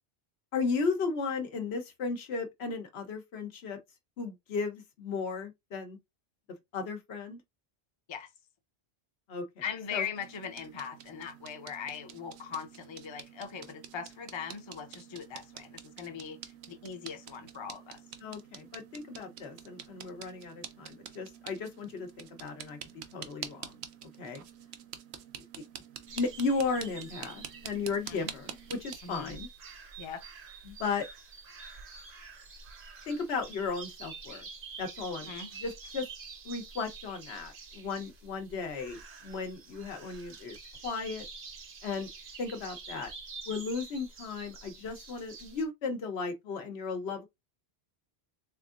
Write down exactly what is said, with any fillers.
Are you the one in this friendship and in other friendships who gives more than the other friend? Yes. Okay, I'm so very much of an empath in that way where I will constantly be like, "Okay, but it's best for them, so let's just do it this way. This is gonna be the easiest one for all of us." okay, but think about this, and, and we're running out of time. But just, I just want you to think about it. And I could be totally wrong. Okay, Y- you are an empath and you're a Mhm, giver, which is mhm. fine. Yep, But think about your own self-worth. That's all I'm mhm, just just reflect on that one one day when you have when you it's quiet and think about that. We're losing time. I just want to you've been delightful and you're a love